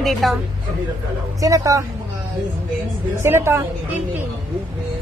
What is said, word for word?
Dito. Sino to? Sino to?